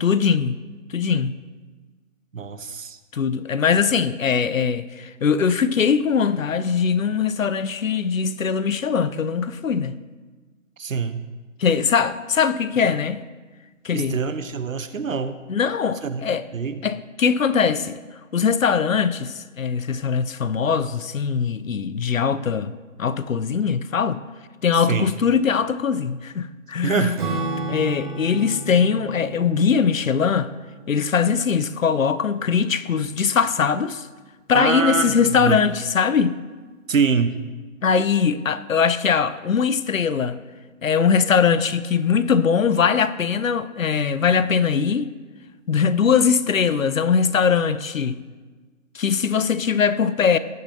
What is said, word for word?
Tudinho, tudinho. Nossa. Tudo. É, mas assim, é, é, eu, eu fiquei com vontade de ir num restaurante de estrela Michelin, que eu nunca fui, né? Sim. Que, sabe, sabe o que que é, né? Aquele. Estrela Michelin, acho que não. Não, Sério, não é. sei. É o que acontece? Os restaurantes, é, os restaurantes famosos, assim, e, e de alta, alta cozinha, que fala? Tem alta Sim. costura e tem alta cozinha. É, eles têm um, é, é, o guia Michelin, eles fazem assim, eles colocam críticos disfarçados pra ir nesses Ah, restaurantes, sabe? sim. Aí, a- eu acho que a uma estrela é um restaurante que muito bom, vale a pena, é, vale a pena ir. D- Duas estrelas é um restaurante que se você tiver por perto